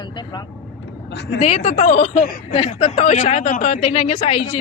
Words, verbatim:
Hindi, totoo. Totoo siya, totoo. Tingnan nyo sa I G.